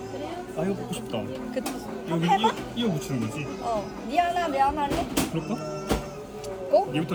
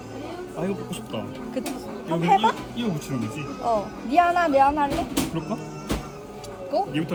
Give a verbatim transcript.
아 이거 먹고 싶다. 그, 이거 해봐? 이거 붙이는 거지? 어. 니 하나 내 하나 할래? 그럴까? 고? 얘부터